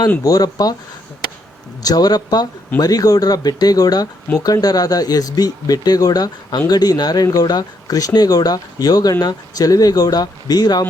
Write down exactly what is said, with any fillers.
ಬೋರಪ್ಪ, ಜವರಪ್ಪ, ಮರಿಗೌಡರ ಬೆಟ್ಟೇಗೌಡ, ಮುಖಂಡರಾದ S B Bettegowda, ಅಂಗಡಿ Narayanagowda, Krishnegowda, ಯೋಗಣ್ಣ, Cheluvegowda, B Rama